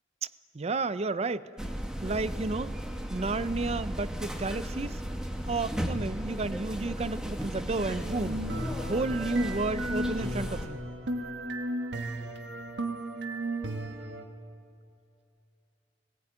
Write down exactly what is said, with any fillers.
Yeah, you're right. Like, you know, Narnia but with galaxies. Or I mean, you can you, you kind of open the door and boom, a whole new world opens in front of you.